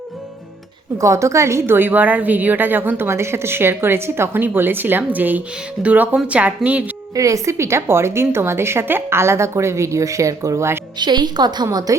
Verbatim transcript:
গতকালই দই বড়ার ভিডিওটা যখন তোমাদের সাথে শেয়ার করেছি তখনই বলেছিলাম যে এই দুরকম চাটনির রেসিপিটা পরের দিন তোমাদের সাথে আলাদা করে ভিডিও শেয়ার করবো। আর সেই কথা মতোই